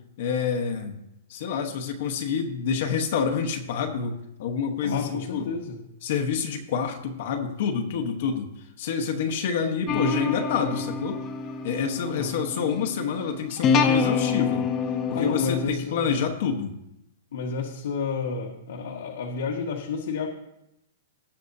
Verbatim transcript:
É, sei lá, se você conseguir deixar restaurante pago, alguma coisa Ah, assim, com tipo, certeza. serviço de quarto pago, tudo, tudo, tudo. Você, você tem que chegar ali, pô, já engatado, sacou? É, Essa, essa sua uma semana ela tem que ser um pouquinho exaustiva, porque Pô, você mas tem que essa, planejar tudo. mas essa, a, a a viagem da China seria